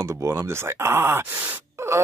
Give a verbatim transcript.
and I'm just like, ah.